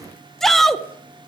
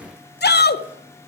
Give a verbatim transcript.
(no speech)